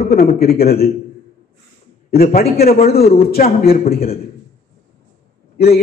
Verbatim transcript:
நமக்கு இருக்கிறது. இதை படிக்கிற பொழுது ஒரு உற்சாகம் ஏற்படுகிறது. இதை